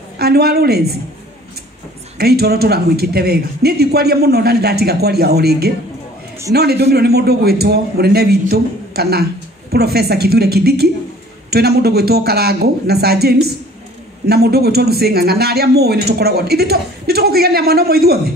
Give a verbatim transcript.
and walulezi gaitoro turamwikite wega ni ndikwaria muno na ndatiga kwaria o ringi no ni ndomiro ni mundu gwitwo munene witu kana Professor Kithure Kindiki twina mundu gwitwo Karango na Sir James na mundu gwitwo Lusing'ang'a na aria mowe ni tukoragwo ithi ni tukukigania mwana mo ithuothe